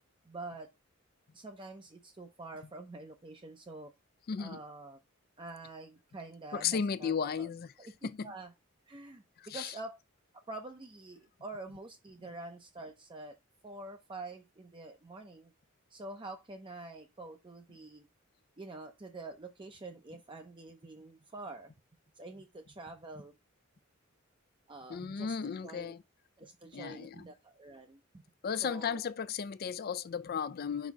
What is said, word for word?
but sometimes it's too far from my location, so uh, I kind of Proximity hesitant about wise. yeah, because uh, probably or mostly the run starts at four five in the morning. So how can I go to the you know to the location if I'm living far? So I need to travel uh just to Mm, join okay. just to Yeah, join yeah. the run. Well, sometimes So the proximity is also the problem with